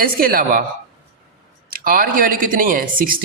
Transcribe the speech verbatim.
इसके अलावा आर की वैल्यू कितनी है सिक्सटी